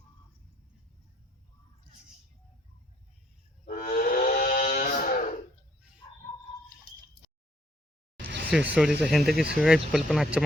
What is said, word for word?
सोडीचा हेंद की सगळ्या पण आजच्या